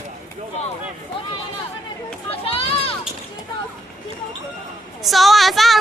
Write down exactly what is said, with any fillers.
收完放。